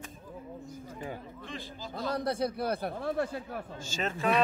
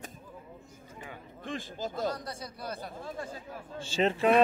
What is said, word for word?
Aman da şerke varsan. Aman da şerke varsan. Şerke